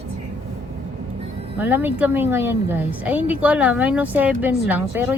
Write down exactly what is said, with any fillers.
Malamig kami ngayon guys. Ay hindi ko alam, minus seven lang pero